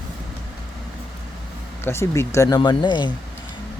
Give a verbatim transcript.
Kasi big ka naman na eh.